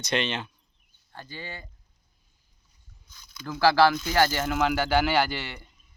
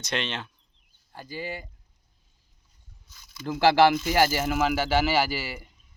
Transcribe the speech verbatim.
છે અહીંયા આજે ડુમકા ગામથી આજે હનુમાન દાદાને આજે